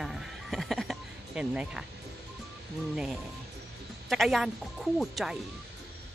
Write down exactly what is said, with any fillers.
เห็นไหมคะนี่จักรยานคู่ใจ